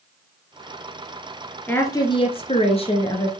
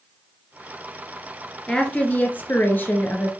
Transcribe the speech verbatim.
After the expiration of a